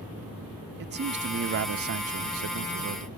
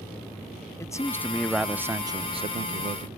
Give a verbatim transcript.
It seems to me rather sensual, said Don Quixote.